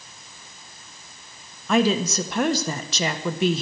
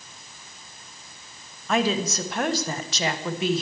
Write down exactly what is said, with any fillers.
"I didn't suppose that chap would be